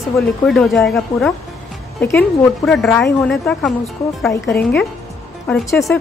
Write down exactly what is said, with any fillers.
वो लिक्विड हो जाएगा पूरा, लेकिन वो पूरा ड्राई होने तक हम उसको फ्राई करेंगे और अच्छे से